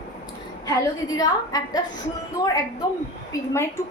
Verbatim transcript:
hello দিদিরা, একটা সুন্দর একদম মানে একটু